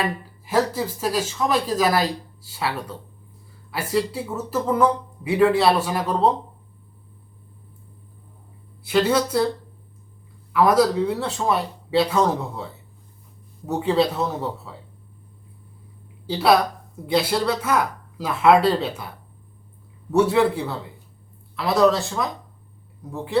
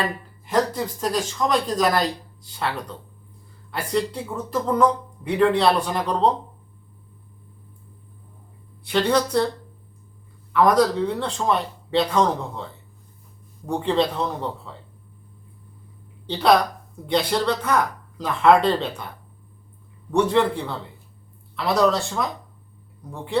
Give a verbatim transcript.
And health tips থেকে সবাইকে জানাই স্বাগত। আজকে একটি গুরুত্বপূর্ণ ভিডিও নিয়ে আলোচনা করব। সেটি হচ্ছে আমাদের বিভিন্ন সময় ব্যথা অনুভব হয়, বুকে ব্যথা অনুভব হয়। এটা গ্যাসের ব্যথা না হার্টের ব্যথা বুঝবেন কিভাবে? আমাদের অনেক সময় বুকে